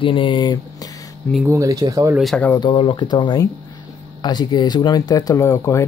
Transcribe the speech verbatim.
tiene ningún helecho de Java, lo he sacado todos los que estaban ahí. Así que seguramente estos los cogeré